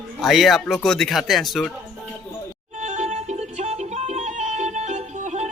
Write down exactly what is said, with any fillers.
आइए आप लोग को दिखाते हैं शूट।